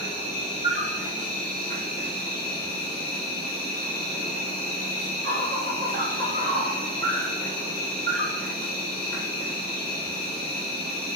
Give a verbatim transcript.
(no speech)